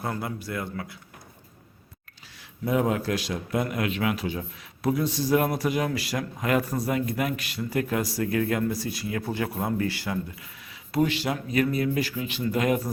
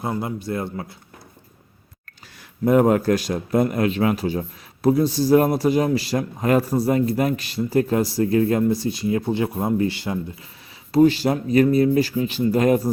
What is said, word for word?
kanaldan bize yazmak. Merhaba arkadaşlar, ben Ercüment Hoca. Bugün sizlere anlatacağım işlem hayatınızdan giden kişinin tekrar size geri gelmesi için yapılacak olan bir işlemdir. Bu işlem yirmi yirmi beş gün içinde hayatınızda